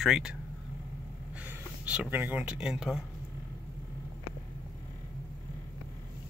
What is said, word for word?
Street. So we're going to go into I N P A.